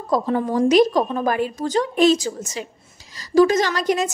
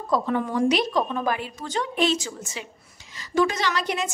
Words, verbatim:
কখনো মন্দির, কখনো বাড়ির পুজো, এই চলছে। দুটো জামা কিনেছি।